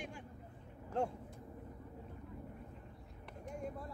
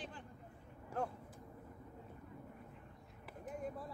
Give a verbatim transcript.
Loh.